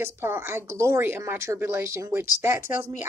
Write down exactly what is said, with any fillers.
Paul, I glory in my tribulation, which that tells me